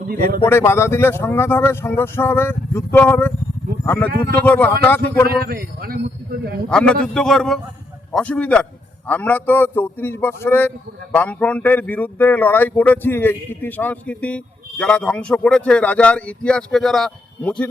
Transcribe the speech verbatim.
এরপরে বাধা দিলে সংঘাত হবে, সংঘর্ষ হবে, যুদ্ধ হবে। আমরা যুদ্ধ করবো, হাতাহাতি করবো, আমরা যুদ্ধ করব, অসুবিধা কি? আমরা তো চৌত্রিশ বছরের বামফ্রন্টের বিরুদ্ধে লড়াই করেছি। এই কৃতি সংস্কৃতি যারা ধ্বংস করেছে, রাজার ইতিহাসকে যারা মুছে